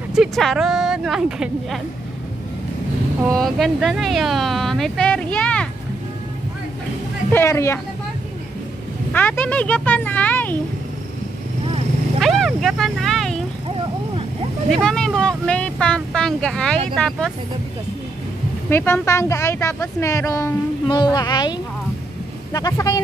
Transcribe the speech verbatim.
Chicharon, mga ganyan. Oh, ganda na yun. May perya. Perya. Ate, may gapanay. Ayan, gapanay. Di ba may, may pampanggaay, tapos may pampanggaay, tapos merong mowaay? Nakasakay